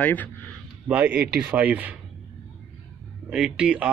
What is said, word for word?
five by eighty five eighty